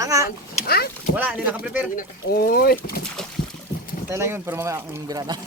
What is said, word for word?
Nga. Ha? Wala, hindi naka-prepare. Uy. Tayo lang yun, pero mamaya ang bira na.